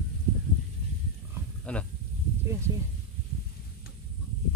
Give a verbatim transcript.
Ano? Sige, sige.